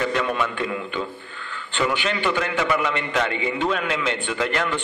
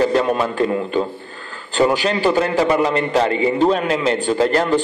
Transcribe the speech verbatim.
che abbiamo mantenuto. Sono centotrenta parlamentari che in due anni e mezzo, tagliando